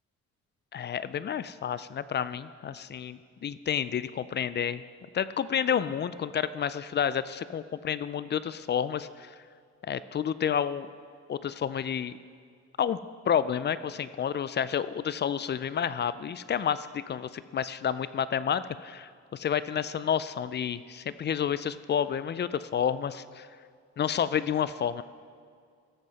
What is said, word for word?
É, é bem mais fácil, né, pra mim, assim, de entender, de compreender. Até de compreender o mundo, quando o cara começa a estudar exato, você com- compreende o mundo de outras formas. É, tudo tem algum, outras formas de. Algum problema, né, que você encontra, você acha outras soluções bem mais rápido. Isso que é massa de quando você começa a estudar muito matemática, você vai tendo essa noção de sempre resolver seus problemas de outras formas, não só ver de uma forma.